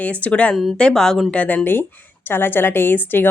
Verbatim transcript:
Taste కూడా అంతే బాగుంటుందండి. చాలా చాలా టేస్టీగా